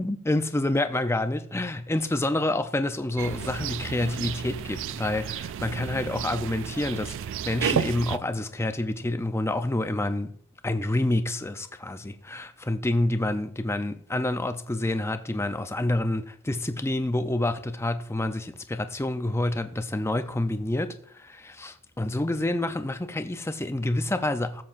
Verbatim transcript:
Insbesondere merkt man gar nicht. Insbesondere auch, wenn es um so Sachen wie Kreativität geht, weil man kann halt auch argumentieren, dass Menschen eben auch, also dass Kreativität im Grunde auch nur immer ein, ein Remix ist quasi von Dingen, die man, die man andernorts gesehen hat, die man aus anderen Disziplinen beobachtet hat, wo man sich Inspiration geholt hat, das dann neu kombiniert. Und so gesehen machen, machen K Is das ja in gewisser Weise